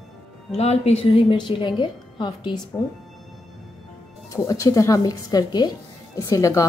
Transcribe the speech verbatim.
लाल पिसी हुई मिर्ची लेंगे हाफ टी स्पून, को अच्छी तरह मिक्स करके इसे लगा